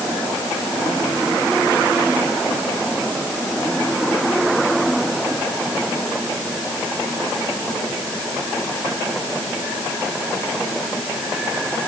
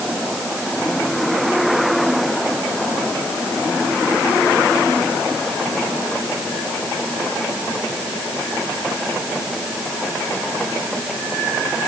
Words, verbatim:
(no speech)